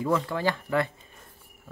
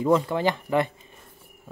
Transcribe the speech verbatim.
luôn các bác nhá. Đây